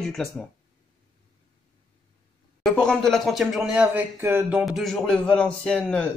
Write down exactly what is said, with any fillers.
du classement. Le programme de la trentième journée avec euh, dans deux jours le Valenciennes